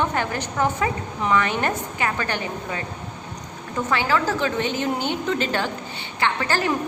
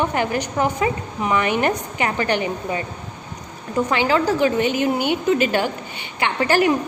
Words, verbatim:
of average profit minus capital employed. To find out the goodwill, you need to deduct capital employed